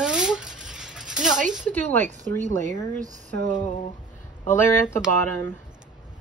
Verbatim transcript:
You know, I used to do like three layers. So a layer at the bottom,